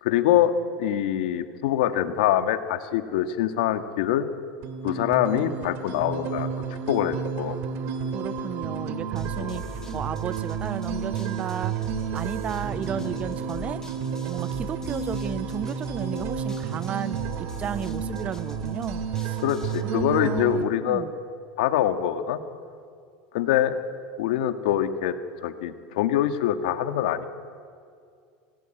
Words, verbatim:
그리고 이 부부가 된 다음에 다시 그 신성한 길을 두 사람이 밟고 나오는 거야. 또 축복을 해주고. 그렇군요. 이게 단순히 뭐 아버지가 딸을 넘겨준다, 아니다 이런 의견 전에 뭔가 기독교적인 종교적인 의미가 훨씬 강한 입장의 모습이라는 거군요. 그렇지. 그거를 이제 그렇군요. 우리는 음, 받아온 거거든. 근데 우리는 또 이렇게 저기 종교 의식을 다 하는 건 아니고